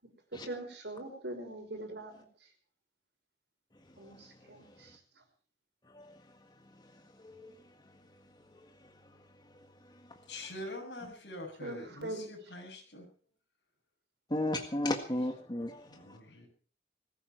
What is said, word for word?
Muito facendo solo para migrare. Vamos que é isso. چرا منفی آخره؟ سی و پنج تا